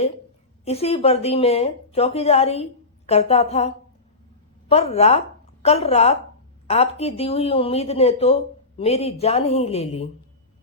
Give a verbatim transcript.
इसी वर्दी में चौकीदारी करता था। पर रात कल रात आपकी दी हुई उम्मीद ने तो मेरी जान ही ले ली।